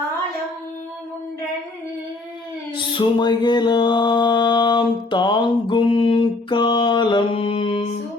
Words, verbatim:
சுமையெல்லாம் தாங்கும் காலம்